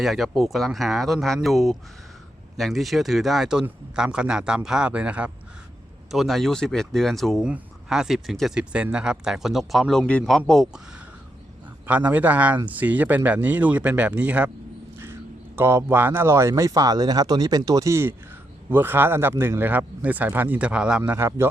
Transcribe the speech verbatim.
อยากจะปลูกกำลังหาต้นพันธุ์อยู่อย่างที่เชื่อถือได้ต้นตามขนาดตามภาพเลยนะครับต้นอายุสิบเอ็ดเดือนสูง ห้าสิบถึงเจ็ดสิบ เซนนะครับแต่ขนนกพร้อมลงดินพร้อมปลูกพันธุ์อเมริกันสีจะเป็นแบบนี้ลูกจะเป็นแบบนี้ครับกรอบหวานอร่อยไม่ฝาดเลยนะครับตัวนี้เป็นตัวที่เวิร์คคลาสอันดับหนึ่งเลยครับในสายพันธุ์อินทผลัมนะครับ